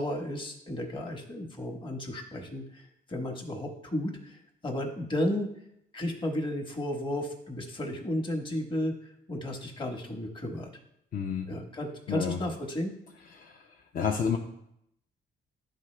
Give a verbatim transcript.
ist, in der geeigneten Form anzusprechen, wenn man es überhaupt tut. Aber dann kriegt man wieder den Vorwurf, du bist völlig unsensibel und hast dich gar nicht drum gekümmert. Mhm. Ja, kann, kannst du das Ja. nachvollziehen? Ja, es ist immer